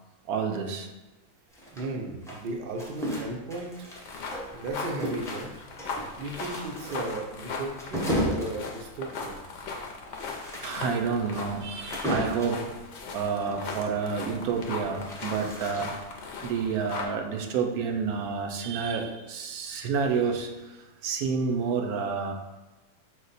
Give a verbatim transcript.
all this. Hmm, the ultimate endpoint? That's a heavy point. You think it's uh, utopia or uh, dystopia? I don't know. I hope uh, for a utopia, but uh, the uh, dystopian uh, scenar- scenarios seem more uh,